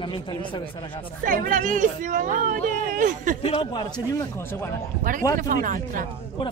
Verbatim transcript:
La mentalista questa ragazza. Sei bravissimo, amore! Però guarda, c'è di una cosa, guarda. Guarda che te ne fa un'altra.